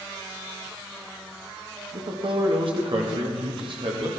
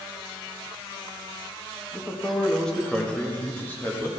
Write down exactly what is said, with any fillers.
Eu total organized the card for you. Please just headbutt.